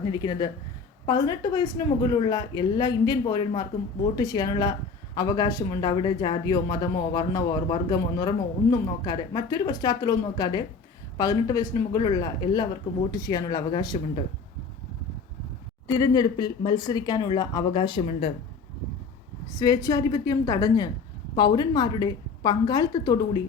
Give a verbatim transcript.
പറഞ്ഞിരിക്കുന്നത് പതിനെട്ട് വയസ്സിന് മുകളിലുള്ള എല്ലാ ഇന്ത്യൻ പൗരന്മാർക്കും വോട്ട് ചെയ്യാനുള്ള അവകാശമുണ്ട്. അവിടെ ജാതിയോ മതമോ വർണ്ണമോ വർഗമോ നിറമോ ഒന്നും നോക്കാതെ, മറ്റൊരു പശ്ചാത്തലവും നോക്കാതെ പതിനെട്ട് വയസ്സിന് മുകളിലുള്ള എല്ലാവർക്കും വോട്ട് ചെയ്യാനുള്ള അവകാശമുണ്ട്. തിരഞ്ഞെടുപ്പിൽ മത്സരിക്കാനുള്ള അവകാശമുണ്ട്. സ്വേച്ഛാധിപത്യം തടഞ്ഞ് പൗരന്മാരുടെ പങ്കാളിത്തത്തോടുകൂടി